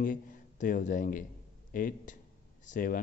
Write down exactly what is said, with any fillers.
तो ये हो जाएंगे एट सेवन